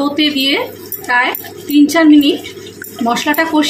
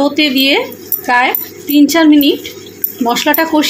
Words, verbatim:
ওতে দিয়ে প্রায় তিন চার মিনিট মশলাটা কষিয়ে